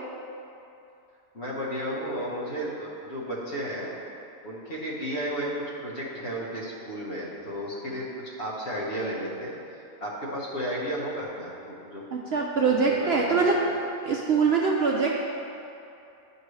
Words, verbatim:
मैं बढ़िया हूँ। और मुझे जो बच्चे हैं उनके लिए डी आई वाई कुछ प्रोजेक्ट है उनके स्कूल में, तो उसके लिए कुछ आपसे आइडिया लेने थे। आपके पास कोई आइडिया होगा क्या, जो जो अच्छा, प्रोजेक्ट है तो मतलब स्कूल में जो प्रोजेक्ट